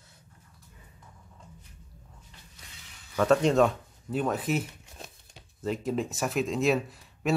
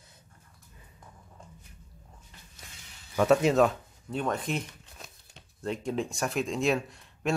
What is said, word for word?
Và tất nhiên rồi, như mọi khi, giấy kiểm định sapphire tự nhiên.